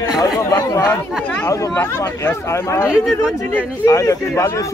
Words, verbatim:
Also macht man, also macht man erst einmal eine, die Ball ist